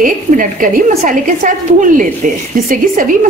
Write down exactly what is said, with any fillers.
एक मिनट करीब मसाले के साथ भून लेते हैं, जिससे कि सभी